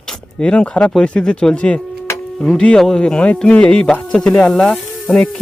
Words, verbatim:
এরকম খারাপ পরিস্থিতি চলছে রুটি মানে তুমি এই বাচ্চা ছেলে আল্লাহ মানে